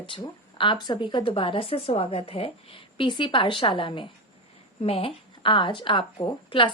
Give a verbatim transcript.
बच्चों, आप सभी का दोबारा से स्वागत है पीसी पाठशाला में। मैं आज आपको क्लास